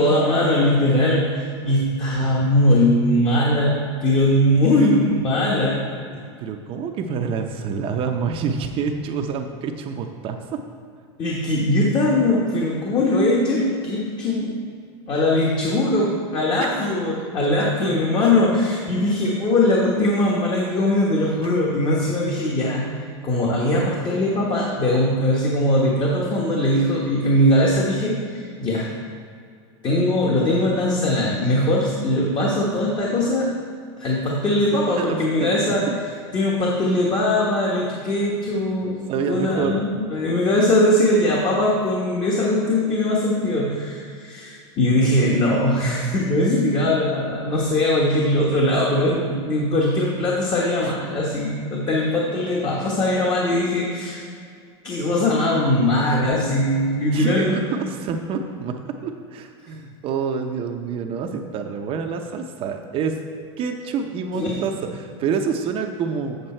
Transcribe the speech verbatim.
Hermano, literal. Y estaba muy mala, pero muy mala. Pero ¿cómo que para la ensalada mayo y ketchup, o sea, ketchup mostaza? Y que yo estaba como, pero ¿cómo lo he hecho el ketchup? A la lechuga, al ajo, al ajo, hermano. Y dije, oh, la cuestión más mala que he comido, te lo juro. Y más encima dije, ya, como había pastel de papá, de así como de plato fondo, le dijo, en mi cabeza dije, ya, tengo, lo tengo en la ensalada, mejor le paso toda esta cosa al pastel de papa, porque en mi cabeza tiene un pastel de papa, leche ketchup, sabía mejor. En mi cabeza decía, ya, papa con esa cuestión tiene más sentido. Y yo dije, no, me hubiese tirado, no sé, a cualquier otro lado, pero en cualquier plato salía mal, así, hasta el pastel de papa salía mal, y dije, qué cosa más mala, así, qué cosa más mala. Oh, Dios mío, no, así está re buena la salsa, es ketchup y mostaza, pero eso suena como